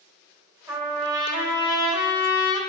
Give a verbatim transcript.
(no speech)